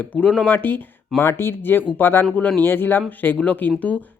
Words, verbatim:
পুরনো মাটি মাটির যে উপাদানগুলো নিয়েছিলাম সেগুলো কিন্তু